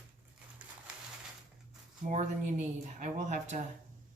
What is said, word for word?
more than you need. I will have to